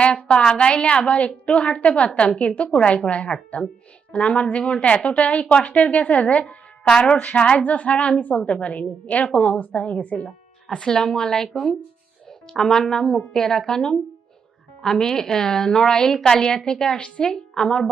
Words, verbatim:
পা গাইলে আবার একটু হাঁটতে পারতাম, কিন্তু কুড়াই কুড়াই হাঁটতাম। মানে আমার জীবনটা এতটাই কষ্টের গেছে যে কারোর সাহায্য ছাড়া আমি চলতে পারিনি, এরকম অবস্থা হয়ে গেছিল। আসসালামু আলাইকুম, আমার নাম মুক্তিয়ারা খানম, আমি নড়াইল কালিয়া থেকে আসছি। আমার